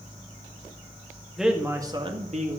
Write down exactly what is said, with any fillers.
Then my son, being